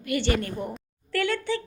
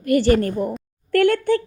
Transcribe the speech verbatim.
ভেজে নেব। তেলের থেকে